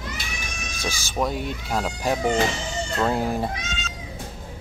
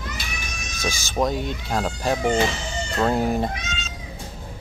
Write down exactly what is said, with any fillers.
It's a suede, kind of pebble green